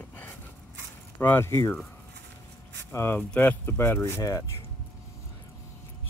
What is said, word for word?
right here. Uh, that's the battery hatch.